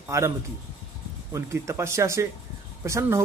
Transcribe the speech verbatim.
आरंभ की। उनकी तपस्या से प्रसन्न हो